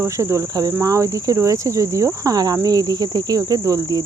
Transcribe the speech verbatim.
বসে দোল খাবে। মা ওইদিকে রয়েছে যদিও, আর আমি এইদিকে থেকে ওকে দোল দিয়ে